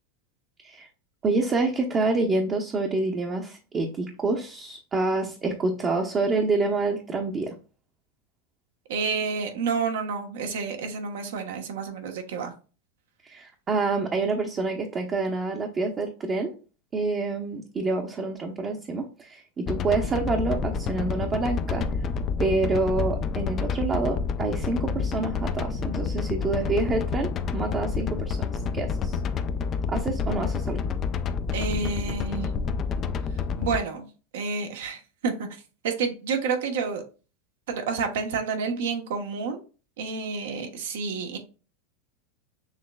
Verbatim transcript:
Oye, ¿sabes que estaba leyendo sobre dilemas éticos? ¿Has escuchado sobre el dilema del tranvía? Eh, no, no, no, ese, ese no me suena, ese más o menos de qué va. Am, hay una persona que está encadenada a las vías del tren em, y le va a pasar un tren por encima. Y tú puedes salvarlo accionando una palanca, pero en el otro lado hay cinco personas atadas. Entonces, si tú desvías el tren, mata a cinco personas. ¿Qué haces? ¿Haces o no haces algo? Eh, bueno, eh, es que yo creo que yo, tra- o sea, pensando en el bien común, eh, sí,